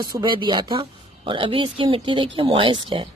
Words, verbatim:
सुबह दिया था और अभी इसकी मिट्टी देखिए मॉइस्ट है।